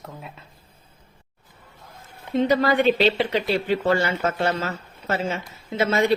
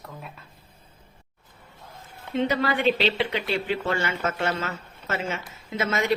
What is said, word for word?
இந்த மாதிரி paper cut எப்படி போடலான்னு பார்க்கலாமா? பாருங்க, இந்த மாதிரி